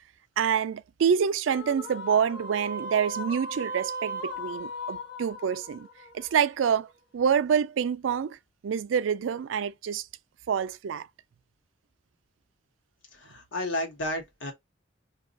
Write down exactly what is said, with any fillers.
And teasing strengthens the bond when there's mutual respect between a two person. It's like a verbal ping pong, miss the rhythm and it just falls flat. I like that. Uh,